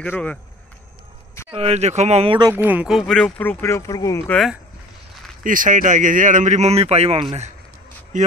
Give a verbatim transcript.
करोगे। अरे देखो मामूडो घूम को ऊपर ऊपर ऊपर ऊपर घूम के इस साइड आ गया यार। मेरी मम्मी पाई मामने